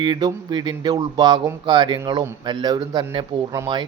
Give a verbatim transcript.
വീടും വീടിൻ്റെ ഉൾഭാഗവും കാര്യങ്ങളും എല്ലാവരും തന്നെ പൂർണ്ണമായി